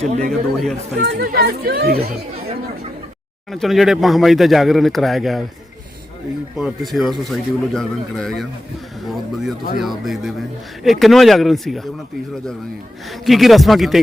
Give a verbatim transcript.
ਚੱਲੇਗਾ ਦੋ ਹਜ਼ਾਰ ਸਤਾਈ ਠੀਕ ਹੈ ਸਰ। ਚਲੋ ਜਿਹੜੇ ਆਪਾਂ ਹਮਾਇਤ ਦਾ ਜਾਗਰਣ ਕਰਾਇਆ ਗਿਆ ਇਹ ਭਾਰਤੀ ਸੇਵਾ ਸੁਸਾਇਟੀ ਵੱਲੋਂ ਜਾਗਰਣ ਕਰਾਇਆ ਗਿਆ, ਬਹੁਤ ਵਧੀਆ ਤੁਸੀਂ ਆਪ ਦੇਖਦੇ ਪਏ। ਇਹ ਕਿੰਨਵਾਂ ਜਾਗਰਣ ਸੀਗਾ? ਇਹ ਆਪਣਾ ਤੀਸਰਾ ਜਾਗਰਣ ਹੈ। ਕੀ ਕੀ ਰਸਮਾਂ ਕੀਤੀਆਂ?